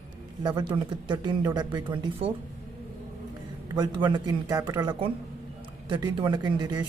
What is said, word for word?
eleventh one thirteen divided by twenty-four, twelfth one in capital account, thirteenth one in the ratio